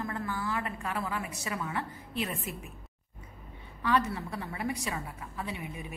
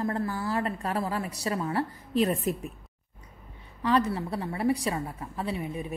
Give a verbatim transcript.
നമ്മുടെ നാടൻ കറുമുറ മിക്സ്ചറുമാണ് ഈ റെസിപ്പി. ആദ്യം നമുക്ക് നമ്മുടെ മിക്സ്ചർ ഉണ്ടാക്കാം. അതിനുവേണ്ടി ഒരു